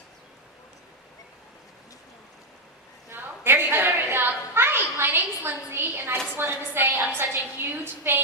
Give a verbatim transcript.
There you go. Hi, my name's Lindsay, and I just wanted to say I'm such a huge fan.